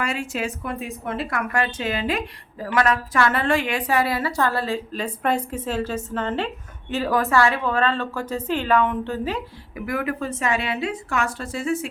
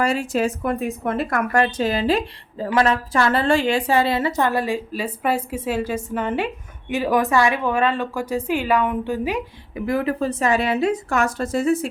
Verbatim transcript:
Enquiry చేసుకొని తీసుకోండి, compare చేయండి. మన ఛానల్లో ఏ శారీ అయినా చాలా లెస్ ప్రైస్కి సేల్ చేస్తున్నా అండి. ఓ శారీ ఓవరాల్ లుక్ వచ్చేసి ఇలా ఉంటుంది. బ్యూటిఫుల్ శారీ అండి. కాస్ట్ వచ్చేసి